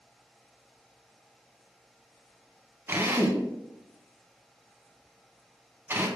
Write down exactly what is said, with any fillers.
(no speech)